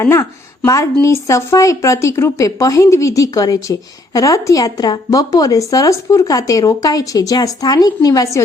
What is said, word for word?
ના માર્ગની સફાઈ પ્રતિકરૂપે પહિંદ વિધિ કરે છે. રથયાત્રા બપોરે સરસપુર ખાતે રોકાય છે, જ્યાં સ્થાનિક નિવાસીઓ